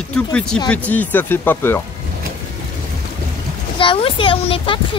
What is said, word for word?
Tout petit petit, ça fait pas peur. J'avoue, on n'est pas très